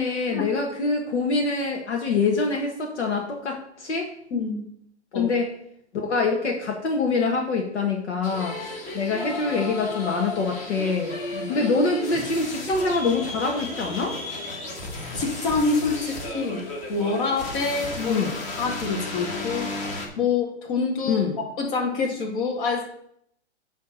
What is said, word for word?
내가 그 고민을 아주 예전에 했었잖아, 똑같이. 음. 근데 어. 너가 이렇게 같은 고민을 하고 있다니까 내가 해줄 얘기가 좀 많을 것 같아. 근데 너는 근데 지금 직장생활 너무 잘하고 있지 않아? 직장이 솔직히 워라밸 뭐 아주 않고 뭐 돈도 음. 나쁘지 않게 주고 아